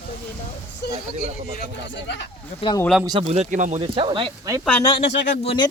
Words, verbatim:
Pinangulam ko sa bunot kay mamunit siya. May may pana na sa kagbunit.